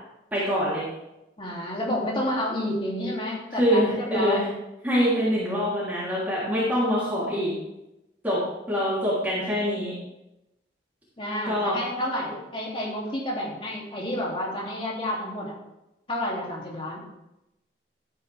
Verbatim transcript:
ไปก่อนเลยอ่าแล้วบอกไม่ต้องมาเอาอีกอย่างนี้ใช่ไหมคือเออให้เป็นหนึ่งรอบแล้วนะแล้วแบบไม่ต้องมาขออีกจบเราจบกันแค่นี้ก็ให้เท่าไหร่ไอไองบที่จะแบ่งให้ไอที่แบบว่าจะให้ญาติญาติทั้งหมดอ่ะเท่าไหร่ละสามสิบล้าน